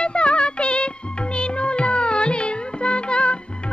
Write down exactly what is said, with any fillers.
(no speech)